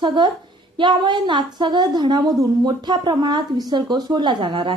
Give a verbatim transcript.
नाथसागर, यामुळे नाथसागर धरणामधून मोठ्या प्रमाणात विसर्ग सोडला जाणार आहे।